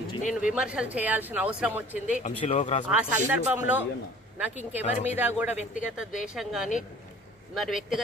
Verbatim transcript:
నేను విమర్శలు చేయాల్సిన అవసరం వచ్చింది. ఆ సందర్భంలో నాకు ఇంకెవరి మీద కూడా వ్యక్తిగత ద్వేషం గాని మరి వ్యక్తిగత